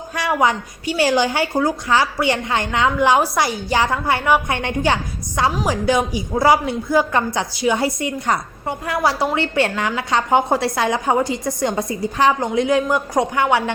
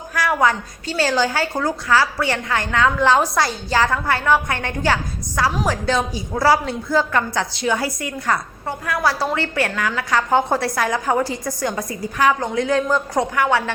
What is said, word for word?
ห้าวันพี่เมย์เลยให้คุณลูกค้าเปลี่ยนถ่ายน้ำแล้วใส่ยาทั้งภายนอกภายในทุกอย่างซ้ำเหมือนเดิมอีกรอบหนึ่งเพื่อกำจัดเชื้อให้สิ้นค่ะครบห้าวันต้องรีบเปลี่ยนน้ำนะคะเพราะโคไตไซด์และพาวเวอร์ทิสจะเสื่อมประสิทธิภาพลงเรื่อยๆเมื่อครบห้าวัน